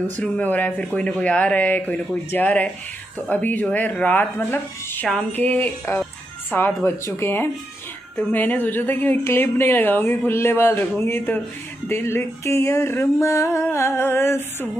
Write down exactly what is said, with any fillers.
उस रूम में हो रहा है, फिर कोई ना कोई आ रहा है, कोई ना कोई जा रहा है। तो अभी जो है रात मतलब शाम के सात बज चुके हैं। तो मैंने सोचा था कि मैं क्लिप नहीं लगाऊंगी, खुले बाल रखूंगी। तो दिल के अरमां